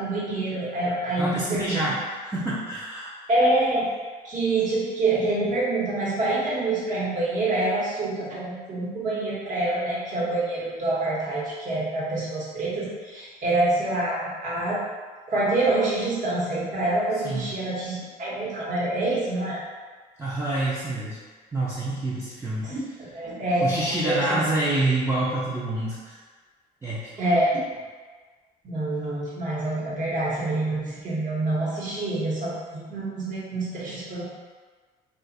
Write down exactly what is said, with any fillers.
Tabuleiro, aí aí Não ele decidi pergunta já. É, que tipo, que que ele pergunta: "Mas quarenta minutos pra ir no banheiro?" Aí ela surta, conta que o único banheiro pra ela, né, que é o banheiro do apartheid, que era pra pessoas pretas, era, sei lá, a quarteirões de distância, e pra ela fazer Sim. xixi ela tinha que sair voltando. Era é esse, não é? Aham, é esse mesmo. Nossa, é incrível esse filme. O É, xixi da esse NASA é igual pra todo mundo. Épico. É. Não, não, demais. É é verdade, você me lembrou desse filme. Eu não assisti ele, eu só vi uns ne uns trechos pelo